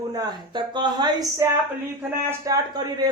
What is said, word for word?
है तो कहीं से आप लिखना स्टार्ट करी रे।